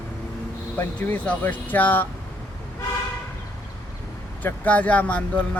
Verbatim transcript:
पंचवीस ऑगस्टच्या चक्काजाम आंदोलना